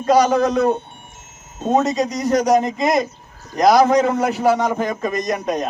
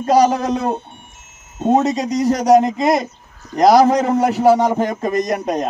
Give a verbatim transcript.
కాలువలు ఊడిక తీసేదానికి యాభై రెండు లక్షల నలభై ఒక్క వెయ్యి అంటయ్యా.